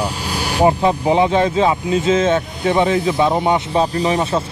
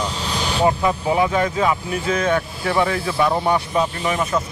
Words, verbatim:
অর্থাৎ বলা যায় যে আপনি যে একেবারে এই যে বারো মাস বা আপনি নয় মাস